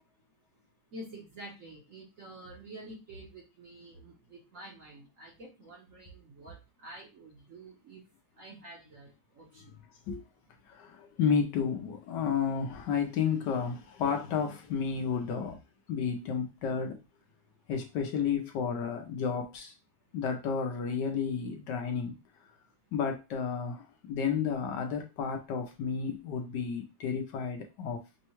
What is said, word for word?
Yes, exactly. It uh, really played with me, with my mind. I kept wondering what I would do if I had that option. Me too. Uh, I think uh, part of me would uh, be tempted, especially for uh, jobs that are really draining. But uh, then the other part of me would be terrified of